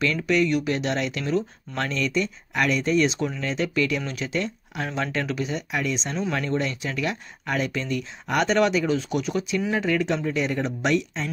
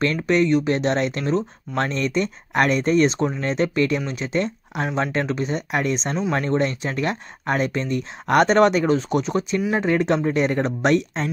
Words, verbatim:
Payment pay UPI ద్వారా అయితే మీరు మనీ అయితే యాడ్ అయితే చేసుకోండి. నేనైతే పేటిఎం నుంచి అయితే వన్ టెన్ రూపీస్ యాడ్ చేశాను, మనీ కూడా ఇన్స్టెంట్గా యాడ్ అయిపోయింది. ఆ తర్వాత ఇక్కడ చూసుకోవచ్చు ఒక చిన్న ట్రేడ్ కంప్లీట్ అయ్యారు. ఇక్కడ బై అండ్